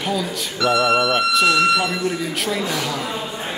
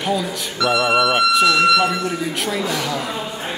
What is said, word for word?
opponents. Right, right, right, right. So he probably would have didn't train that hard.